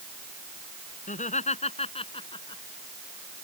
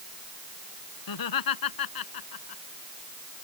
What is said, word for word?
(no speech)